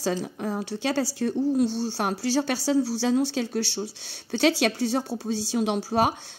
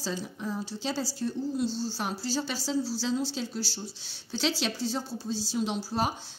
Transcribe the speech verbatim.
en tout cas parce que où on vous, enfin plusieurs personnes vous annoncent quelque chose. Peut-être il y a plusieurs propositions d'emploi,